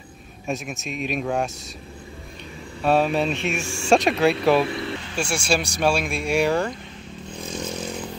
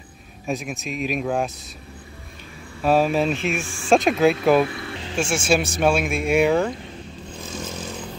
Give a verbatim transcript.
as you can see, eating grass. Um, and he's such a great goat. This is him smelling the air.